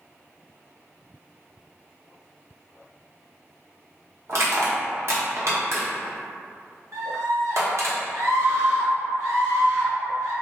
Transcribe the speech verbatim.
(no speech)